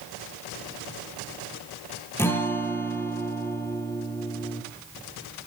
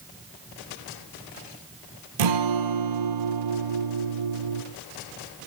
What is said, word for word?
(no speech)